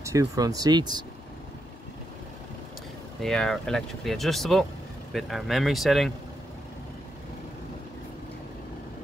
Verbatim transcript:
Two front seats. They are electrically adjustable with our memory setting.